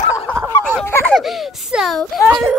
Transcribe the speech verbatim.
So